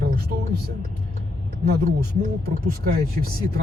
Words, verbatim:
Налаштовуємося на другу смугу, пропускаючи всі транспортні